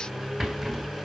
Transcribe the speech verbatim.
(no speech)